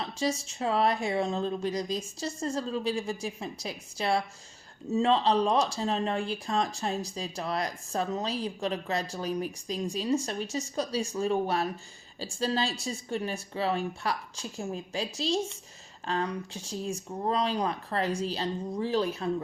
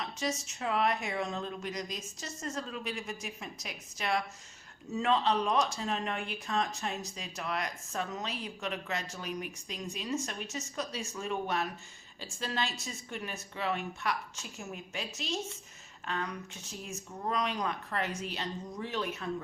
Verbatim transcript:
Just try her on a little bit of this, just as a little bit of a different texture. Not a lot, and I know you can't change their diet suddenly. You've got to gradually mix things in. So we just got this little one. It's the Nature's Goodness Growing Pup Chicken with Veggies, because um, she is growing like crazy and really hungry.